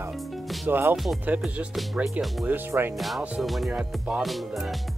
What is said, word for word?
So a helpful tip is just to break it loose right now, so when you're at the bottom of the